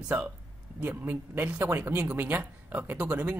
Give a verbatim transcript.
sợ điểm mình đây theo quan điểm cá nhân của mình nhá. Ở cái token đó mình